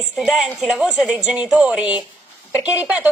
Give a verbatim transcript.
studenti, la voce dei genitori, perché ripeto